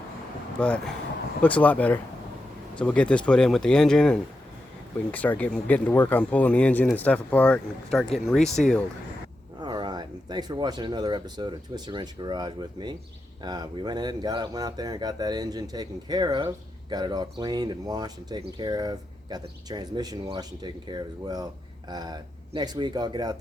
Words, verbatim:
but looks a lot better. So we'll get this put in with the engine, and we can start getting getting to work on pulling the engine and stuff apart and start getting resealed. Alright, and thanks for watching another episode of Twisted Wrench Garage with me. Uh, we went in and got out, went out there and got that engine taken care of. Got it all cleaned and washed and taken care of. Got the transmission washed and taken care of as well. Uh, next week I'll get out